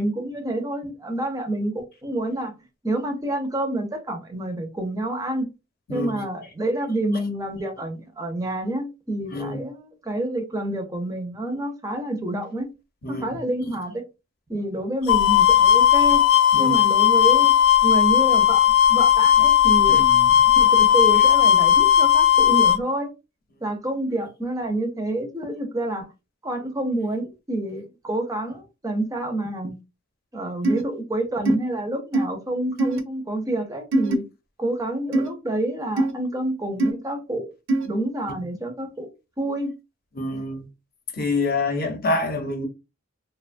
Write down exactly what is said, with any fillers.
Mình cũng như thế thôi, ờ, ba mẹ mình cũng muốn là nếu mà khi ăn cơm là tất cả mọi người phải cùng nhau ăn. Nhưng Ừm. mà đấy là vì mình làm việc ở ở nhà nhá, thì cái Ừm. cái lịch làm việc của mình nó nó khá là chủ động ấy, nó khá là Ừm. linh hoạt ấy. Thì đối với mình thì chuyện đấy ô kê, nhưng mà Ừm. đối với người như là vợ vợ bạn ấy thì Ừm. thì từ từ sẽ phải giải thích cho các cụ hiểu thôi, là công việc nó là như thế, chứ thực ra là con cũng không muốn, chỉ cố gắng làm sao mà, ờ, ví dụ cuối tuần hay là lúc nào không không không có việc ấy, thì cố gắng những lúc đấy là ăn cơm cùng với các cụ đúng giờ để cho các cụ vui. Ừm, thì, à, hiện tại là mình